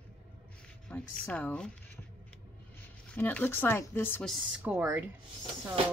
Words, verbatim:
like so. And it looks like this was scored, so